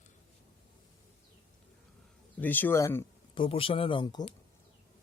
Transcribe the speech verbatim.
ratio and প্রপোর্শনের অঙ্ক